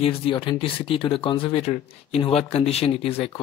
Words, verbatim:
gives the authenticity to the conservator in what condition it is acquired.